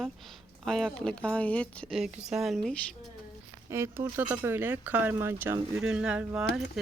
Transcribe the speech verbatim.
Ayaklı gayet e, güzelmiş. Evet, burada da böyle karma cam ürünler var.